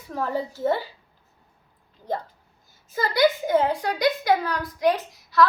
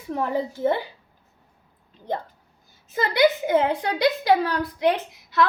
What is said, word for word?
molecule. Yeah. So this uh, so this demonstrates how